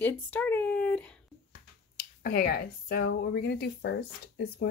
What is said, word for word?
get started. Okay guys, so what we're gonna do first is going